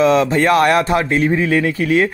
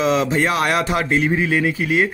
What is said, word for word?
भैया आया था डिलीवरी लेने के लिए।